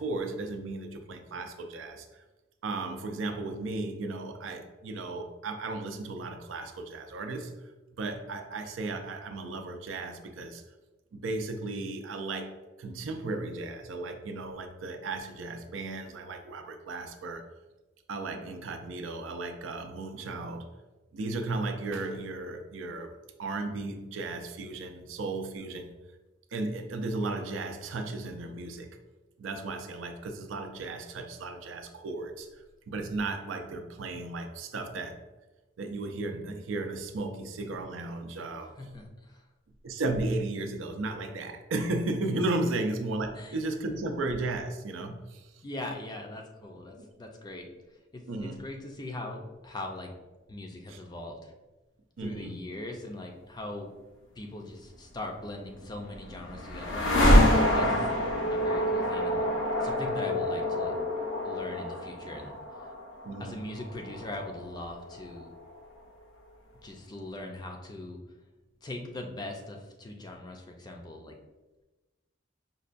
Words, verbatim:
chords, it doesn't mean that you're playing classical jazz. Um, for example, with me, you know, I, you know, I, I don't listen to a lot of classical jazz artists, but I, I say I, I'm a lover of jazz because basically I like contemporary jazz. I like, you know, like the acid jazz bands. I like Robert Glasper. I like Incognito. I like uh, Moonchild. These are kind of like your your your R and B jazz fusion, soul fusion, and, and there's a lot of jazz touches in their music. That's why I say I like, because there's a lot of jazz touches, a lot of jazz chords, but it's not like they're playing like stuff that that you would hear hear in a smoky cigar lounge uh, seventy, eighty years ago. It's not like that. You know what I'm saying? It's more like, it's just contemporary jazz, you know? Yeah, yeah, that's cool. That's that's great. It's mm-hmm. it's great to see how how like music has evolved through mm-hmm. the years, and like how people just start blending so many genres together. That's something that I would like to learn in the future. And mm-hmm. as a music producer, I would love to just learn how to take the best of two genres. For example, like